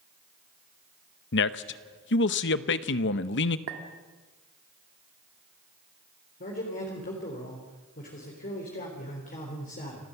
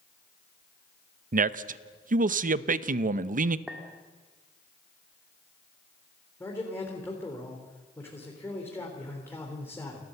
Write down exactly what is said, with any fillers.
Next, you will see a baking woman leaning... Sergeant Mantham took the roll, which was securely strapped behind Calhoun's saddle.